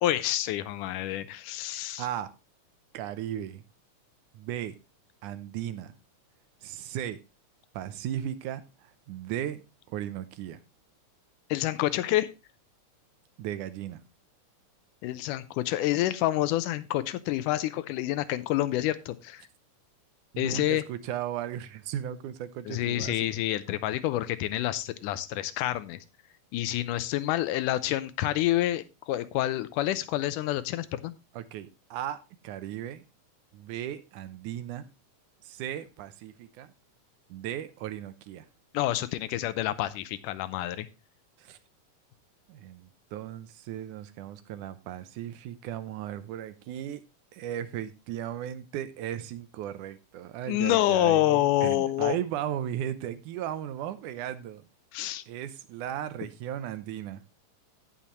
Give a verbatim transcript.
Uy, sí, hijo de madre. A, Caribe. B, Andina. C, Pacífica. D, Orinoquía. ¿El sancocho qué? De gallina. El sancocho, ese es el famoso sancocho trifásico que le dicen acá en Colombia, ¿cierto? Nunca he Ese, escuchado algo relacionado con sancocho sí, sí, trifásico. sí, el trifásico porque tiene las, t- las tres carnes. Y si no estoy mal, en la opción Caribe, ¿cu- ¿cuál, cuál es? ¿Cuáles son las opciones, perdón? Ok. A, Caribe. B, Andina. C, Pacífica. D, Orinoquía. No, eso tiene que ser de la Pacífica, la madre. Entonces nos quedamos con la Pacífica. Vamos a ver por aquí. Efectivamente es incorrecto. Ay, ay, ay. Ahí No. vamos, mi gente. Aquí vamos, nos vamos pegando. Es la región andina.